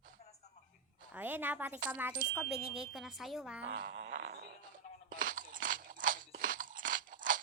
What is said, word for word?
O, yan ha, pati kamatis ko, binigay ko na sa'yo ha.